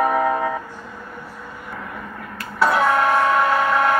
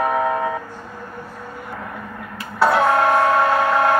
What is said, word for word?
(no speech)